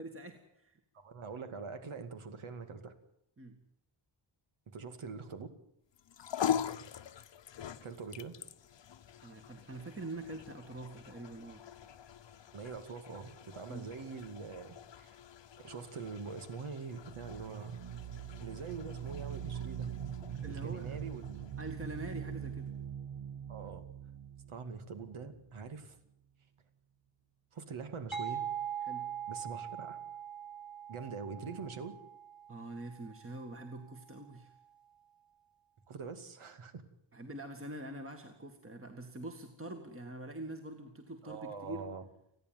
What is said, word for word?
ازاي؟ طب انا هقول لك على اكله انت مش متخيل انك اكلتها. امم. انت شفت الاخطبوط؟ اكلته قبل كده؟ انا انا فاكر ان انا اكلت اطرافه تقريبا. ما هي اطرافها اه بتتعمل زي ال- شفت الم... اسمه ايه البتاع اللي هو اللي زيه ده اسمه ايه قوي الشرير ده؟ اللي هو الكاليماري وال... الكلاماري حاجه زي كده. اه اه بس طعم الاخطبوط ده عارف. شفت اللحمه المشويه حلو. بس بحر بقى، جامده قوي. انت ليك في المشاوي؟ اه ليا في المشاوي وبحب الكفته قوي. الكفته بس؟ بحب، لا بس انا انا بعشق كفته بقى. بس بص الطرب، يعني انا بلاقي الناس برضو بتطلب طرب كتير. اه